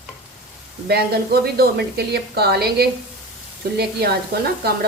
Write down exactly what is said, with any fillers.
बैंगन को भी दो मिनट के लिए पका लेंगे। चूल्हे की आंच को ना कम